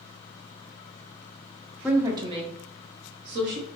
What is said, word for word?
Bring her to me. So she